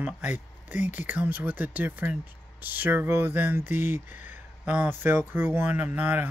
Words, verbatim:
I think it comes with a different servo than the uh, Felcrew one. I'm not